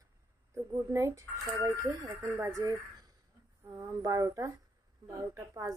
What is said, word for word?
তো good night সবাইকে। এখন বাজে বারোটা বারোটা পাঁচ